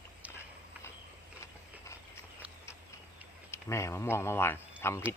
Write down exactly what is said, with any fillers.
แม่มะม่วงเมื่อวานทำพิษ